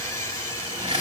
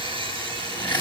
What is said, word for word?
(no speech)